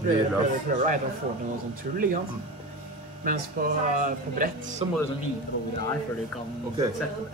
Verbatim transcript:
Right, og får til noe sånn tull, ikke sant? Mm. Mens på, på brett så må du sånn vite hvor det er før du kan okay. sette det.